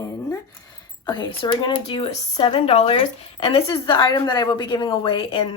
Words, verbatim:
Okay, so we're gonna do seven dollars, and this is the item that I will be giving away in